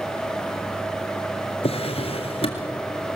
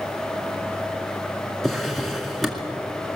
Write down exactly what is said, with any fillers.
(no speech)